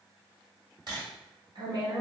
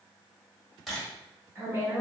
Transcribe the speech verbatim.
Her manner